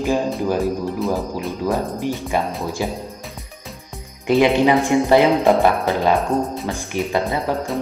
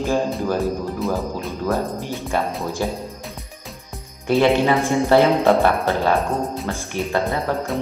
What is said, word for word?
dua ribu dua puluh dua di Kamboja. Keyakinan Sintayong tetap berlaku meski terdapat kemungkinan